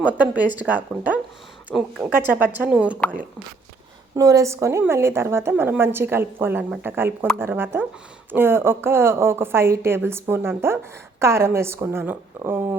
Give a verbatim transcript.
మొత్తం పేస్ట్ కాకుండా కచ్చాపచ్చా నూరుకోవాలి. నూరేసుకొని మళ్ళీ తర్వాత మనం మంచిగా కలుపుకోవాలన్నమాట. కలుపుకున్న తర్వాత ఒక ఒక ఫైవ్ టేబుల్ స్పూన్ అంతా కారం వేసుకున్నాను.